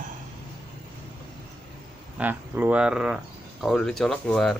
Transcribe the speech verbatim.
Nah, keluar kalau udah dicolok keluar